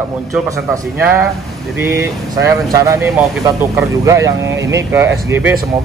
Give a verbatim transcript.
Muncul presentasinya, jadi saya rencana nih mau kita tuker juga yang ini ke S G B, semoga